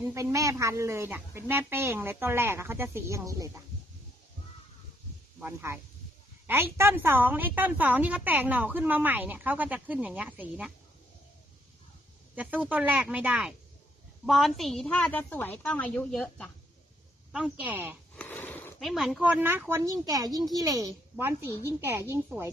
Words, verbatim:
เป็นแม่พันธุ์เลยเนี่ยเป็นแม่เป้งเลยต้นแรกอะเขาจะสีอย่างนี้เลยจ้ะบอลไทยไอ้ต้นสองไอ้ต้นสองที่เขาแตกหน่อขึ้นมาใหม่เนี่ยเขาก็จะขึ้นอย่างเงี้ยสีเนี่ยจะสู้ต้นแรกไม่ได้บอลสีถ้าจะสวยต้องอายุเยอะจ้ะต้องแก่ไม่เหมือนคนนะคนยิ่งแก่ยิ่งขี้เหร่บอลสียิ่งแก่ยิ่งสวย